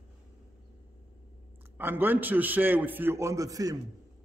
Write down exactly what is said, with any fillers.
I'm going to share with you on the theme